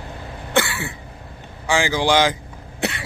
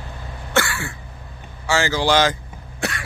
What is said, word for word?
I ain't gonna lie.